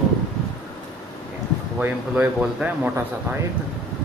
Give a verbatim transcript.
वो एम्प्लॉय बोलता है मोटा सा था एक,